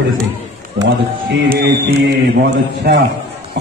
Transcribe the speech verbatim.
बहुत अच्छी रेस थी, बहुत अच्छा।